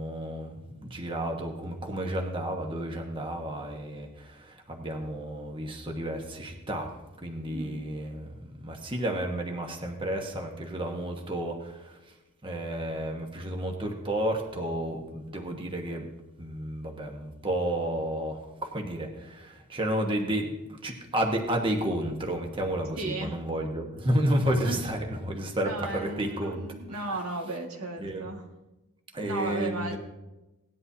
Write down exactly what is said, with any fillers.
girato come, come ci andava, dove ci andava, e abbiamo visto diverse città, quindi Marsiglia mi è rimasta impressa, mi è piaciuta molto, eh, mi è piaciuto molto il porto. Devo dire che mh, vabbè, un po', come dire, c'erano dei, dei ha, dei ha dei contro, mettiamola così, sì. Ma non voglio non, non voglio stare, non voglio stare no, a parlare dei contro. No, no, beh, certo. E, no, vabbè, ma